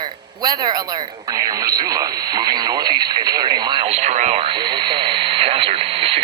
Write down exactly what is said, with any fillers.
Weather alert. Near Missoula, moving northeast at thirty miles per hour. Hazard